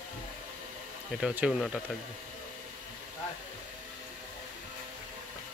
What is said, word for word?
এটা হচ্ছে ওড়নাটা থাকবে।